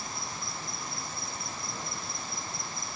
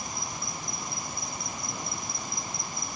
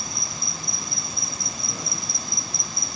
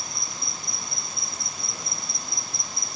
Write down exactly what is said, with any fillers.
(no speech)